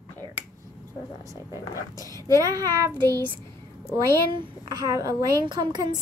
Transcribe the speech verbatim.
Here. What does that say there? Then I have these land, I have a Lancome